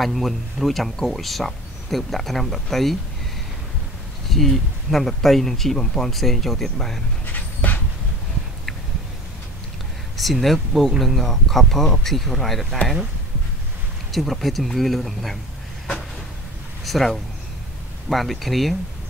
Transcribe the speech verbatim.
anh muốn nuôi chăm cội sọp từ đã tháng năm đã tới chi năm đã tây nâng chi bằng pom xe cho tiền bàn xin nước buộc nâng copper oxychloride đã đá đó chứประเภทchùm ngư lưu nằm nằm sau bàn bị khía